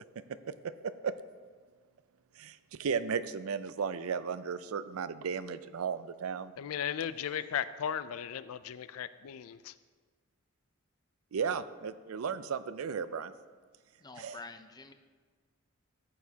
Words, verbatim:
You can't mix them in as long as you have under a certain amount of damage and haul them to town. I mean, I knew Jimmy cracked corn, but I didn't know Jimmy cracked beans. Yeah, it, you learned something new here, Brian. No, Brian, Jimmy.